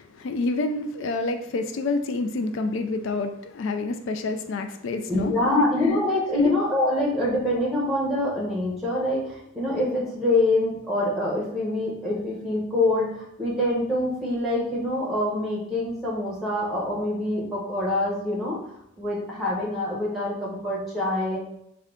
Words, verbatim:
Even uh, like festival seems incomplete without having a special snacks plates, no? Yeah, you know, like you know, uh, like uh, depending upon the nature, like you know, if it's rain or uh, if we, we if we feel cold, we tend to feel like you know, uh, making samosa or, or maybe pakoras, you know, with having a with our comfort chai.